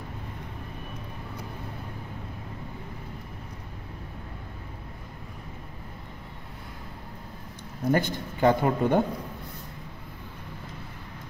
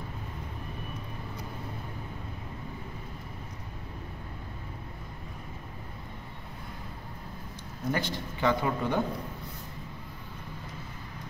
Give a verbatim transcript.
Next, cathode to the